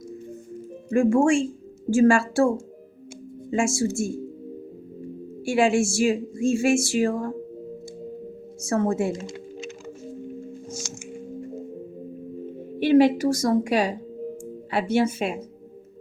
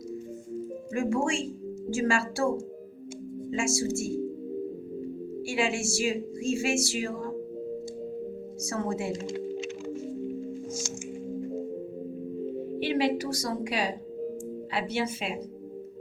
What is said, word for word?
Le bruit du marteau l'assourdit. Il a les yeux rivés sur son modèle. Il met tout son cœur à bien faire.